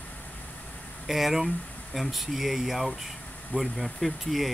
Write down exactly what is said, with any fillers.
Adam, M C A Youch, would have been fifty-eight.